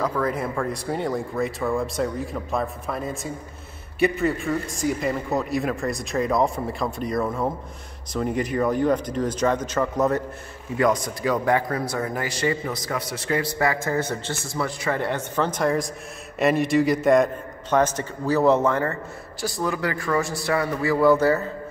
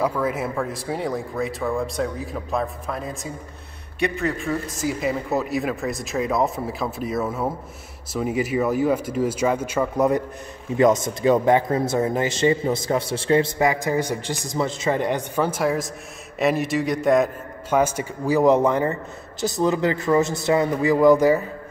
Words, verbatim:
Upper right hand part of your screen, a link right to our website where you can apply for financing, get pre-approved, see a payment quote, even appraise the trade all from the comfort of your own home. So when you get here, all you have to do is drive the truck, love it, you'll be all set to go. Back rims are in nice shape, no scuffs or scrapes. Back tires have just as much tread as the front tires, and you do get that plastic wheel well liner. Just a little bit of corrosion star on the wheel well there.